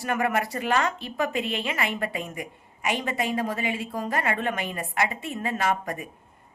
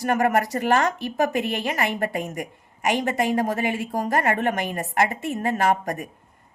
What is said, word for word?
நம்பரை மறைச்சிடலாம். இப்போ பெரிய எண் ஐம்பத்தைந்து. ஐம்பத்தைந்து முதல் எழுதிக்கோங்க, நடுவில் மைனஸ், அடுத்து இந்த நாற்பது.